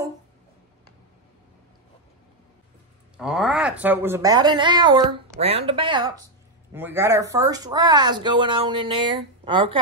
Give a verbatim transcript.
All right, so it was about an hour, roundabouts. And we got our first rise going on in there. Okay.